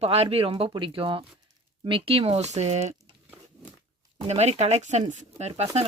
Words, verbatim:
Barbie ரொம்ப பிடிக்கும், Mickey mouse, இந்த மாதிரி கலெக்ஷன்ஸ் பசங்க